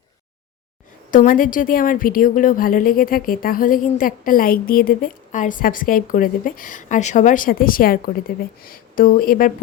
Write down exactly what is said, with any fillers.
তোমাদের যদি আমার ভিডিওগুলো ভালো লেগে থাকে তাহলে কিন্তু একটা লাইক দিয়ে দেবে আর সাবস্ক্রাইব করে দেবে আর সবার সাথে শেয়ার করে দেবে। তো এবার